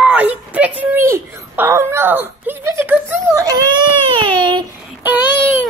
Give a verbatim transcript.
Oh, he's pitching me! Oh no! He's pitching Godzilla! Hey! Hey!